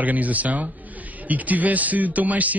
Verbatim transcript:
organização e que tivesse tão mais